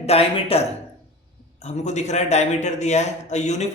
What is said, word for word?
diameter हमको दिख रहा है, डायमीटर दिया है, यूनिफॉर्म